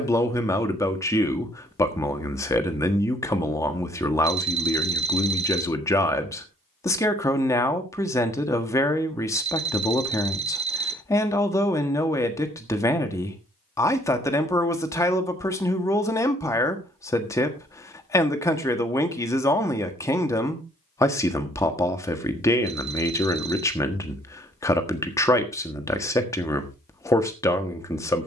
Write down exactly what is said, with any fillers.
blow him out about you, Buck Mulligan said, and then you come along with your lousy leer and your gloomy Jesuit jibes. The Scarecrow now presented a very respectable appearance, and although in no way addicted to vanity, "I thought that Emperor was the title of a person who rules an empire," said Tip, "and the country of the Winkies is only a kingdom." "I see them pop off every day in the Major and Richmond, and cut up into tripes in the dissecting room. Horse dung and consumption